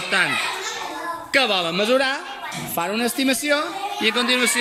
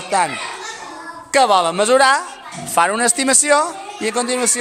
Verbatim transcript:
tant, què volen mesurar, fan una estimació i a continuació